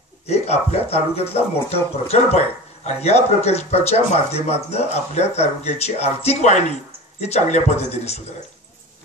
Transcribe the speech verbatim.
एक आपल्या तालुक्यातला मोठा प्रकल्प आहे आणि या प्रकल्पाच्या माध्यमातून आपल्या तालुक्याची आर्थिक वाहिनी ही चांगल्या पद्धतीने सुधारेल.